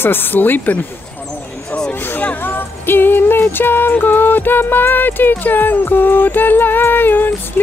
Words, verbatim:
Sleeping in the jungle, the mighty jungle, the lion sleep.